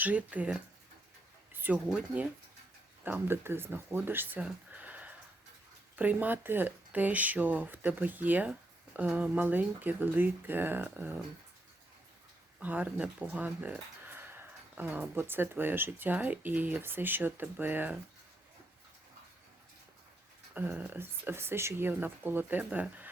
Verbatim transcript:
жити сьогодні, там, де ти знаходишся, приймати те, що в тебе є, маленьке, велике, гарне, погане, бо це твоє життя, і все, що тебе, все, що є навколо тебе,